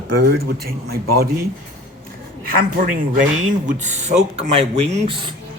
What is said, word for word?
bird would take my body. Hampering rain would soak my wings.